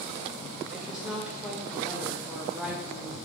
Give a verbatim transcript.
It was not quite clever or right.